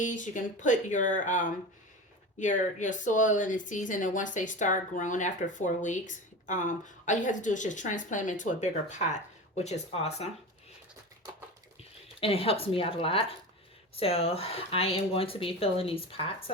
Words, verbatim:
You can put your um, your your soil in the season, and once they start growing after four weeks, um, all you have to do is just transplant them into a bigger pot, which is awesome. And it helps me out a lot. So I am going to be filling these pots